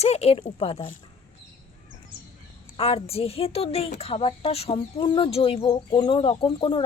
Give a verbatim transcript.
হচ্ছে এর উপাদান। আর যেহেতু এই খাবারটা সম্পূর্ণ জৈব, কোনো রকম কোনো